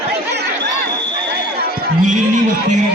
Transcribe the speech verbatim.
मुलींनी वसतिगृह